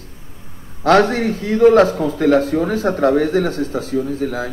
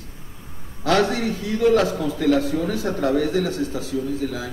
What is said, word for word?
Has dirigido las constelaciones a través de las estaciones del año.